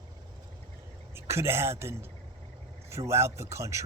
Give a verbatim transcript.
It could have happened throughout the country.